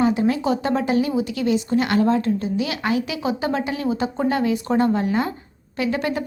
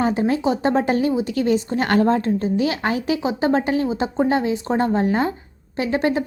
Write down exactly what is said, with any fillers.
మాత్రమే కొత్త బట్టల్ని ఉతికి వేసుకునే అలవాటు ఉంటుంది. అయితే కొత్త బట్టల్ని ఉతకకుండా వేసుకోవడం వలన పెద్ద పెద్ద